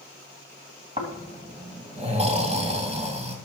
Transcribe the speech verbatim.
(no speech)